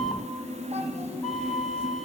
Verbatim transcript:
(no speech)